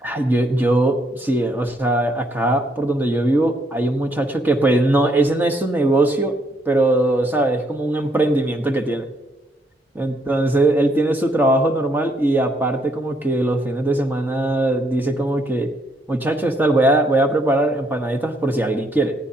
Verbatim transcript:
Ay, Yo, yo, sí, o sea, acá por donde yo vivo hay un muchacho que pues no, ese no es su negocio, pero, ¿sabes? Es como un emprendimiento que tiene. Entonces, él tiene su trabajo normal y aparte como que los fines de semana dice como que, muchachos, tal, voy a, voy a preparar empanaditas por si alguien quiere.